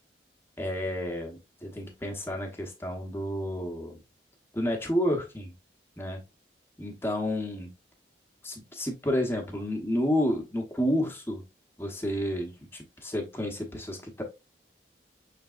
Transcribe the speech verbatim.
É, você tem que pensar na questão do, do networking, né? Então, se, se, por exemplo, no, no curso você, tipo, você conhecer pessoas que